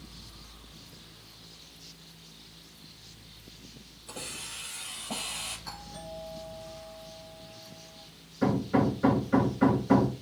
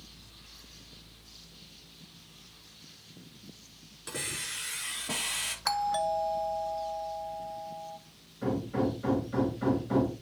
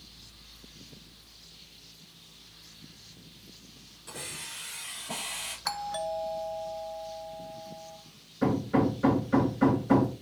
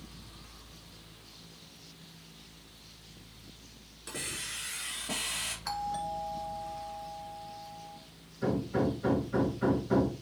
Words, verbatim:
(no speech)